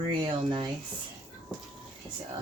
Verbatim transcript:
Real nice. So